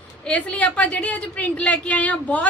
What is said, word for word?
ਇਸ ਲਈ ਆਪਾਂ ਜਿਹੜੀ ਅੱਜ ਪ੍ਰਿੰਟ ਲੈ ਕੇ ਆਏ ਆ ਬਹੁਤ